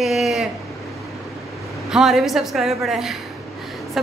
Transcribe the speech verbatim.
हमारे भी सब्सक्राइबर बढ़े हैं।